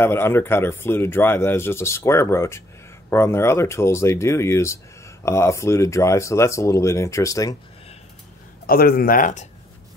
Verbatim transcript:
have an undercut or fluted drive that is just a square broach, where on their other tools they do use uh, a fluted drive, so that's a little bit interesting. Other than that,